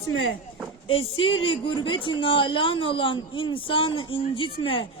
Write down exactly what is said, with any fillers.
Esiri gurbeti nalan olan insanı incitme.